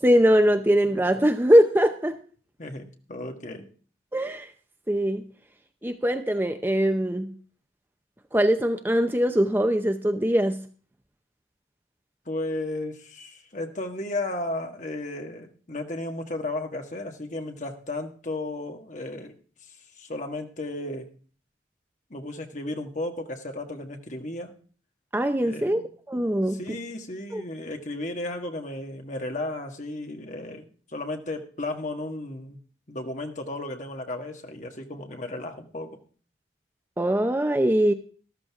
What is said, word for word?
Sí, no, no tienen raza. Ok. Sí. Y cuénteme, em, ¿cuáles son, han sido sus hobbies estos días? Pues estos días eh, no he tenido mucho trabajo que hacer, así que mientras tanto eh, solamente me puse a escribir un poco, que hace rato que no escribía. Ay, ¿en serio? Eh, Qué- sí, sí, escribir es algo que me, me relaja, así. Eh, solamente plasmo en un documento todo lo que tengo en la cabeza y así como que me relaja un poco. Ay.